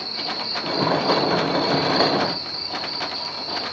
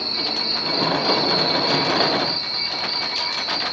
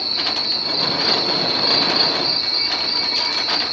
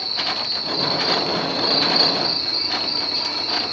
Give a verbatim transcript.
(no speech)